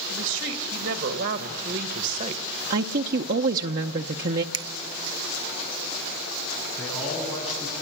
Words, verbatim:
The street he never allowed him to leave his sight. I think you always remember the commit. They all watched the